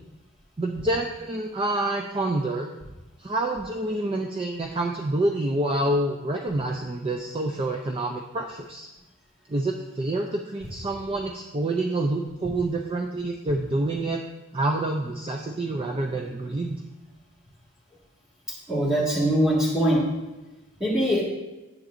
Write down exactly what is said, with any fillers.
But then I ponder, how do we maintain accountability while recognizing these socio-economic pressures? Is it fair to treat someone exploiting a loophole differently if they're doing it out of necessity rather than greed? Oh, that's a nuanced point. Maybe